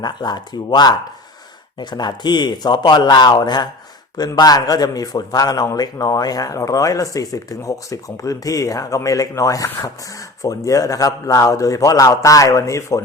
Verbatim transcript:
นราธิวาสในขณะที่สปป.ลาวนะฮะเพื่อนบ้านก็จะมีฝนฟ้าคะนองเล็กน้อยฮะร้อยละสี่สิบถึงหกสิบของพื้นที่ฮะก็ไม่เล็กน้อยนะครับฝนเยอะนะครับลาวโดยเฉพาะลาวใต้วันนี้ฝน